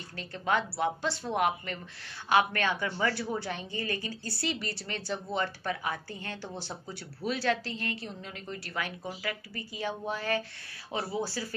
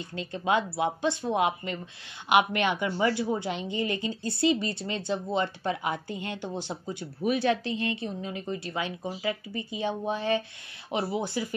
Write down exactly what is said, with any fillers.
सीखने के बाद वापस वो आप में आप में आकर मर्ज हो जाएंगी। लेकिन इसी बीच में जब वो अर्थ पर आती हैं तो वो सब कुछ भूल जाती हैं कि उन्होंने कोई डिवाइन कॉन्ट्रैक्ट भी किया हुआ है और वो सिर्फ